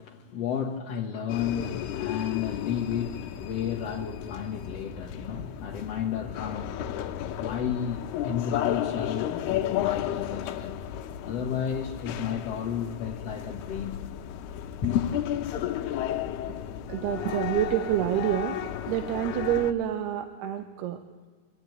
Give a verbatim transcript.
what I learned and leave it where I would find it later, you know, a reminder from my introduction to my culture. Otherwise, it might all felt like a dream. That's a beautiful idea. The tangible uh, anchor.